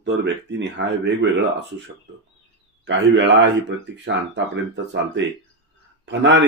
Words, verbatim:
उत्तर व्यक्तिनिहाय वेगवेगळं असू शकतं. काही वेळा ही प्रतीक्षा अंतापर्यंत चालते. फना